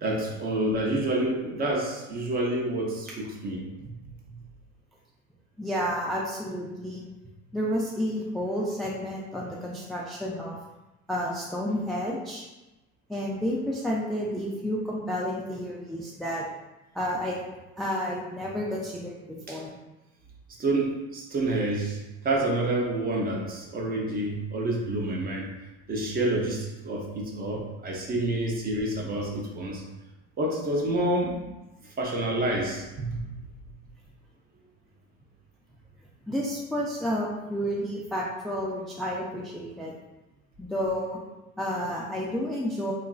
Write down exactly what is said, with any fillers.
That's all. That usually that's usually what hooks me. Yeah, absolutely. There was a whole segment on the construction of uh, Stonehenge, and they presented a few compelling theories that uh, I I never considered before. Stone Stonehenge, that's another one that's already always blew my mind. The sheer logistics of it all. I see many series about it once, but it was more fashionalized. This was uh, purely factual, which I appreciated, though uh, I do enjoy